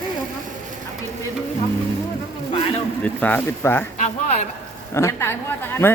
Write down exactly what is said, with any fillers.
ปิดฝาปิดฝาเอาพ่อเขียนตายพ่อตาไม่